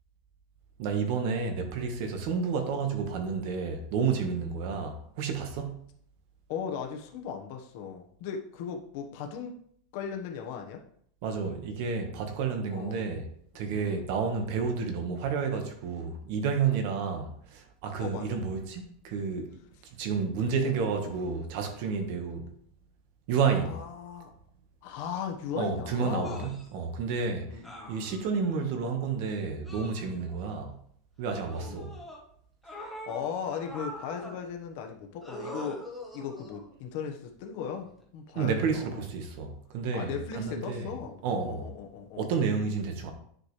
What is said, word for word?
나 이번에 넷플릭스에서 승부가 떠가지고 봤는데 너무 재밌는 거야. 혹시 봤어? 어, 나 아직 승부 안 봤어. 근데 그거 뭐 바둑 관련된 영화 아니야? 맞아. 이게 바둑 관련된 어, 건데 되게 나오는 배우들이 너무 화려해가지고 이병현이랑 아 어, 그 이름 맞아. 뭐였지? 그 지금 문제 생겨가지고 자숙 중인 배우 유아인. 아, 아, 유아인 어, 두 명 나와? 나오거든? 어, 근데 이 실존 인물들로 한 건데 너무 재밌는 거야. 왜 아직 안 봤어? 아, 아니 그 봐야지 봐야지 했는데 아직 못 봤거든. 이거 이거 그 뭐 인터넷에서 뜬 거야? 한번 응, 넷플릭스로 볼 봐야겠다. 수 있어. 아, 근데 넷플릭스에 떴어? 봤는데, 어, 어, 어, 어, 어, 어. 어떤 내용인지는 대충